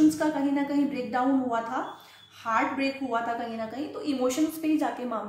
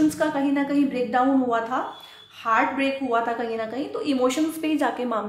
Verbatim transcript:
का कहीं ना कहीं ब्रेकडाउन हुआ था, हार्ट ब्रेक हुआ था कहीं ना कहीं, तो इमोशंस पे ही जाके मामला